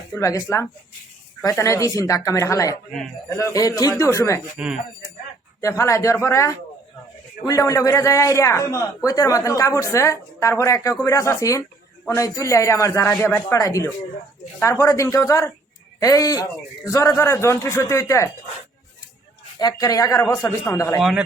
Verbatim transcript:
তুলবা গেছিলাম শয়তানে দিয়েছিন ধাক্কা মেরে হালায় এই ঠিক দিও সময় তে ফালাই দেওয়ার পরে উল্টা উল্টা ফিরে যায় আইরা কইতের মতন কাপড়ছে তারপরে একটা কবিরাজ আছেন ওই তুললে আইরা আমার যারা দিয়ে বাইট পাড়াই দিল তারপরে দিন কেউ জ্বর এই জ্বরে জ্বরে জন্ত্রী সত্যি হইতে এক এগারো বছর বিছনা